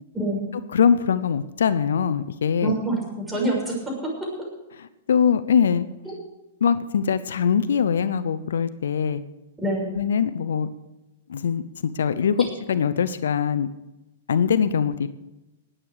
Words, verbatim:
네. 또 그런 불안감 없잖아요. 이게 맞아요. 전혀 없죠. 또 예. 막 진짜 장기 여행하고 그럴 때 네. 보면은 뭐 진 진짜 일곱 시간 여덟 시간 안 되는 경우도 있